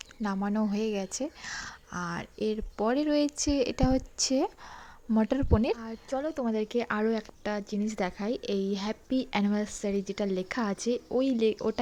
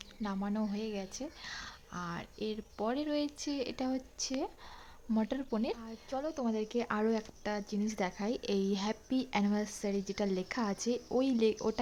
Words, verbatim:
নামানো হয়ে গেছে। আর এরপরে রয়েছে এটা হচ্ছে মটর পনির। আর চলো তোমাদেরকে আরও একটা জিনিস দেখাই। এই হ্যাপি অ্যানিভার্সারি যেটা লেখা আছে ওই ওটা